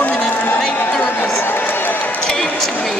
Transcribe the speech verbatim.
women in her late thirties came to me